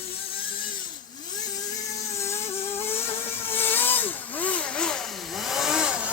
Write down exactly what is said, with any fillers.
(no speech)